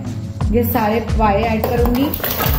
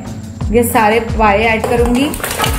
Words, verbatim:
ये सारे वारे ऐड करूंगी।